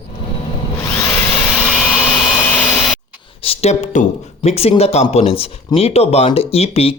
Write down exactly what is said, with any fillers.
Step two. Mixing the components. Neatobond E P